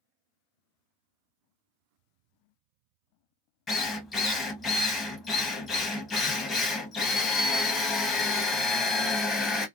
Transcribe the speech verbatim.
(no speech)